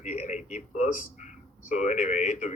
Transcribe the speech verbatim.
the N I T plus. So anyway, to